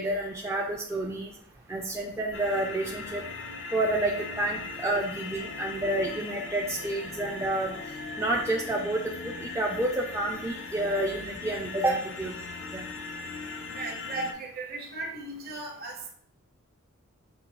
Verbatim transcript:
and share the stories and strengthen the relationship for uh, like thank uh, giving and uh, United States and uh, not just about the food, it about the family uh, unity and the gratitude. Yeah. Yeah, exactly. Traditional teach uh, us